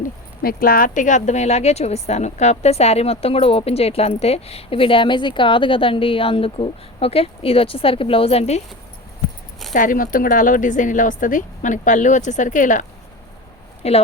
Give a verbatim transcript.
మీకు క్లారిటీగా అర్థమయ్యేలాగే చూపిస్తాను. కాకపోతే శారీ మొత్తం కూడా ఓపెన్ చేయట్లా అంతే, ఇవి డ్యామేజ్ కాదు కదండి అందుకు. ఓకే, ఇది వచ్చేసరికి బ్లౌజ్ అండి. శారీ మొత్తం కూడా ఆల్ ఓవర్ డిజైన్ ఇలా వస్తుంది. మనకి పళ్ళు వచ్చేసరికి ఇలా